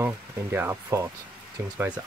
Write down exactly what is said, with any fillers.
in der Abfahrt bzw.